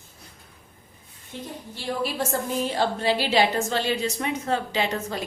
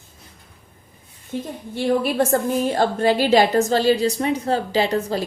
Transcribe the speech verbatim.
ठीक है, ये होगी बस अपनी अब रह गई डेटर्स वाली एडजस्टमेंट, सब डेटर्स वाली